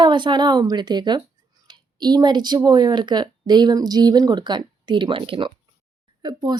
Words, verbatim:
അവസാനം ആകുമ്പോഴത്തേക്ക് ഈ മരിച്ചു പോയവർക്ക് ദൈവം ജീവൻ കൊടുക്കാൻ തീരുമാനിക്കുന്നു.